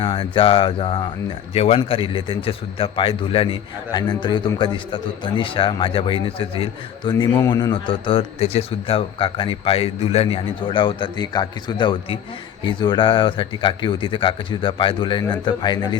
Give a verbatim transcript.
जा जा जेवण करिले त्यांचेसुद्धा पाय धुल्याने. आणि नंतर हे तुमका दिसता तो तनिषा माझ्या बहिणीचंच येईल तो निमो म्हणून होतो तर त्याचेसुद्धा काकाने पाय धुल्याने. आणि जोडा होता ती काकीसुद्धा होती. ही जोडासाठी काकी होती ते काकाचीसुद्धा पाय धुल्याने. नंतर फायनली